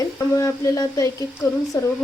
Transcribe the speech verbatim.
त्यामुळे आपल्याला आता एक एक करून सर्व